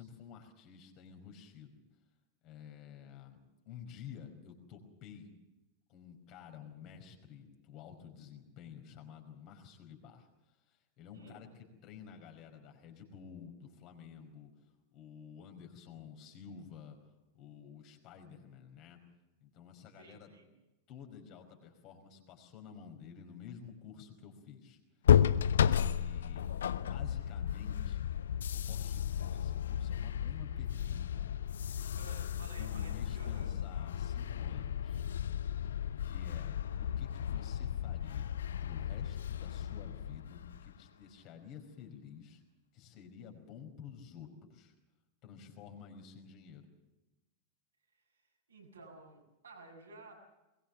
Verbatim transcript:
foi um artista enrustido. É, um dia eu topei com um cara, um mestre do alto desempenho chamado Márcio Libar. Ele é um cara que treina a galera da Red Bull, do Flamengo, o Anderson Silva, o Spider-Man, né? Então essa galera toda de alta performance passou na mão dele no mesmo curso que eu fiz. E, basicamente, eu posso dizer que esse curso é uma prima perdida. Que me fez pensar há cinco anos, que é o que, que você faria no resto da sua vida que te deixaria feliz, que seria bom para os outros. Transforma isso em dinheiro. Então, ah, eu já